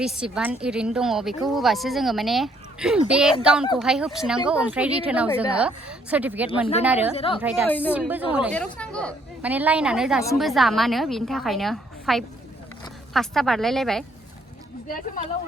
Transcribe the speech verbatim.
रिसिभान ओरैनो दङ बेखौ होबासो जोङो माने बे गाउनखौहाय होफिननांगौ ओमफ्राय रिटार्नाव जोङो सार्टिफिकेट मोनगोन आरो ओमफ्राय दासिमबो जोङो माने लाइनानो दासिमबो जामानो बेनि थाखायनो फाइभ पासता बारलायलायबाय